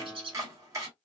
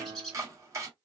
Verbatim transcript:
(no speech)